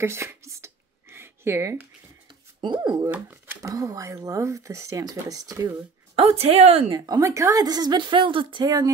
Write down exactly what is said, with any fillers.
goes first. Here. Ooh. Oh, I love the stamps for this too. Oh, Taeyong! Oh my god, this has been filled with Taeyong